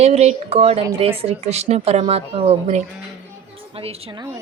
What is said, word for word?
Favourite god ಅಂದರೆ ಶ್ರೀ ಕೃಷ್ಣ ಪರಮಾತ್ಮ ಒಬ್ಬನೇ. ಅದು ಎಷ್ಟು ಚೆನ್ನಾಗಿ